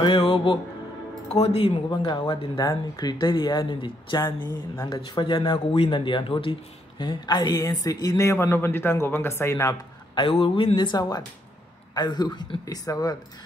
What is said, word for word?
Wewe kodi mukupanga award ndani, criteria yanu ndi chani, nanga chifukwa chani akuwina ndi anthu oti eh aliyense ineyo panopa nditangopanga sign up, I will win this award. I will win this award.